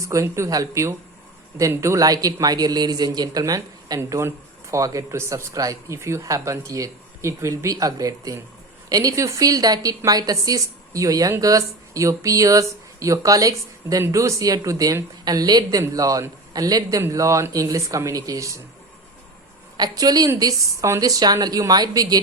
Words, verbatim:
is going to help you, then do like it, my dear ladies and gentlemen, and don't forget to subscribe if you haven't yet. It will be a great thing. And if you feel that it might assist your youngers, your peers, your colleagues, then do share to them and let them learn and let them learn English communication. Actually, in this on this channel you might be getting